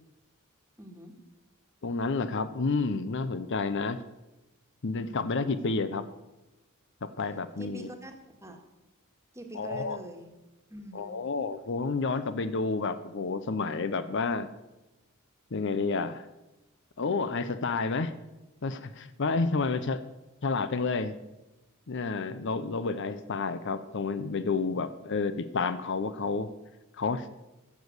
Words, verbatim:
อือฮึตรงนั้นเหรอครับอืมน่าสนใจนะเดินกลับไปได้กี่ปีอะครับกลับไปแบบมีกี่ปีก็ได้ค่ะกี่ปีอ๋อก็ได้เลยอืมอ๋อโหต้องย้อนกลับไปดูแบบโหสมัยแบบว่ายังไงดีอ่ะโอ้ไอน์สไตล์ไหมว่าว่าเอ๊ะทำไมมันฉฉลาดจังเลยเนี่ยโรโรเบิร์ตไอน์สไตน์ครับตรงนั้นไปดูแบบเออติดตามเขาว่าเขาเขา